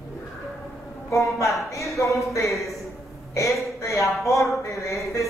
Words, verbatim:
compartir con ustedes este aporte de este